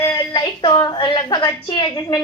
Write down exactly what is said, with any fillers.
life तो लगभग अच्छी है, जिसमें